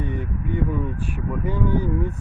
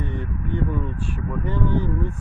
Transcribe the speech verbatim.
Північ Богемії,